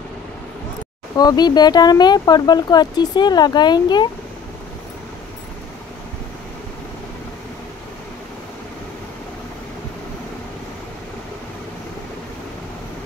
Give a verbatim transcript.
वो भी बैटर में परवल को अच्छी से लगाएंगे।